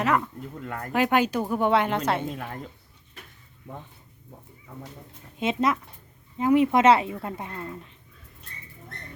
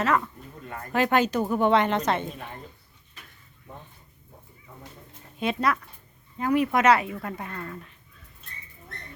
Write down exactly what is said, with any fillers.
เนาะเฮ้ยไผ่ตู่คือบ่ไหวเราใส่เฮ็ดนะยังมีพอได้อยู่กันไปหา